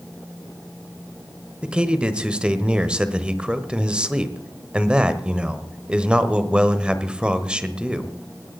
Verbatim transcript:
The katydids who stayed near said that he croaked in his sleep, and that, you know, is not what well and happy frogs should do.